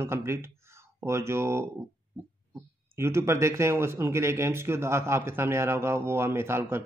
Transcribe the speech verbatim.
Complete. और जो YouTube पर देख रहे हैं उनके लिए एक एम सी क्यू आपके सामने आ रहा होगा, वो हमें सॉल्व कर